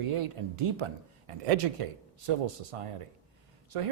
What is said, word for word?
create and deepen and educate civil society.